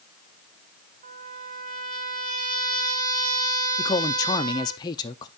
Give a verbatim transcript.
We call him Charming, as Pater